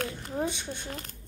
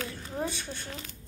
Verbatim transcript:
Wo ist das?